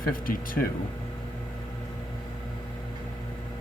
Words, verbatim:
fifty-two